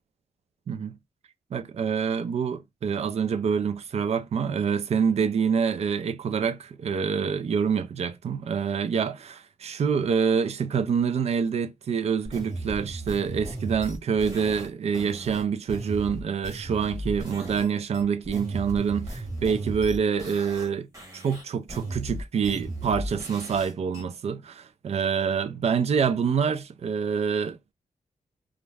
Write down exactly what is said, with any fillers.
Hı hı. Bak e, bu e, az önce böldüm kusura bakma. E, senin dediğine e, ek olarak e, yorum yapacaktım. E, ya şu e, işte kadınların elde ettiği özgürlükler işte eskiden köyde e, yaşayan bir çocuğun e, şu anki modern yaşamdaki imkanların belki böyle e, çok çok çok küçük bir parçasına sahip olması. E, bence ya bunlar